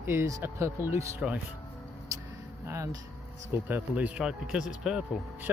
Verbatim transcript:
is a purple loosestrife, and it's called purple loosestrife because it's purple.